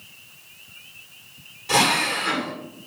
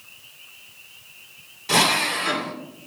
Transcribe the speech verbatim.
(no speech)